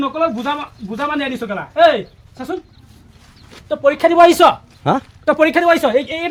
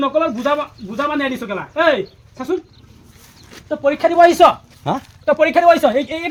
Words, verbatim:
নকলৰ বুজা বুজা মানে আনিছ কেলা এই চাচোন তো পৰীক্ষা দিব আহিছ হা তো পৰীক্ষা দিব আহিছ এই